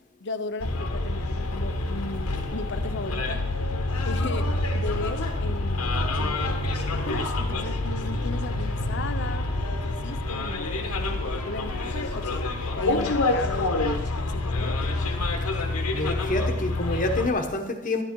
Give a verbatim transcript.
Yo adoro las películas de Marvel, como mi, mi parte favorita. De ver en... Ah, vi snart på listan på det. جديد هنمبر Fíjate que como ya tiene bastante tiempo